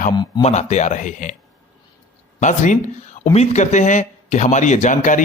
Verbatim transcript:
हम मनाते आ रहे हैं। नाज़रीन, उम्मीद करते हैं कि हमारी ये जानकारी